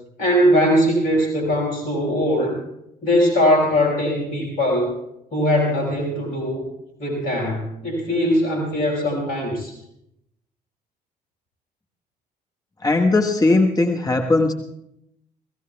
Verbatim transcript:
And when secrets become so old, they start hurting people who had nothing to do with them. It feels unfair sometimes. And the same thing happens